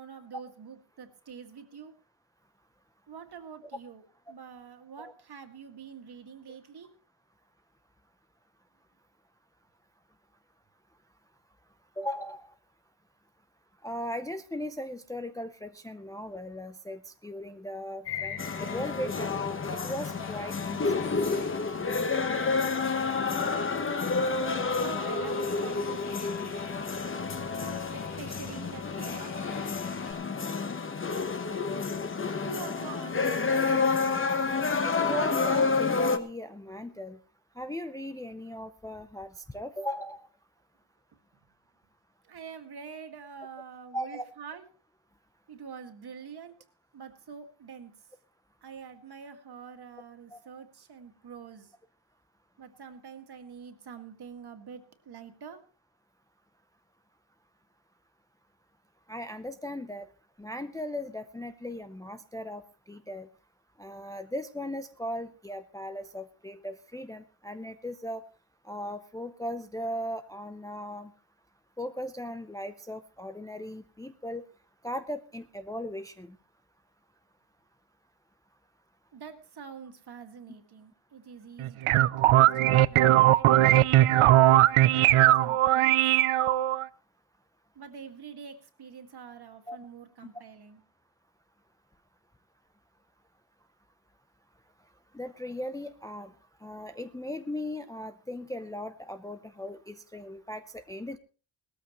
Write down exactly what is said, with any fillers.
One of those books that stays with you. What about you? But what have you been reading lately? Uh, I just finished a historical fiction novel uh, set during the French Revolution. It was quite inspiring. Oh, I love historical fiction. Especially the medieval ones. What was yours? It was uh, Hilary Mantel. Have you read any of uh, her stuff? I have read uh, Wolf Hall. It was brilliant but so dense. I admire her uh, research and prose, but sometimes I need something a bit lighter. I understand that. Mantle is definitely a master of detail. Uh, this one is called A Palace of Greater Freedom, and it is uh, uh, focused uh, on uh, focused on lives of ordinary people caught up in evolution. That sounds fascinating. It is easy to get lost in the glorification of achievements and peace, but the everyday experience are often more compelling. That really are. Uh, it made me uh, think a lot about how history impacts the individual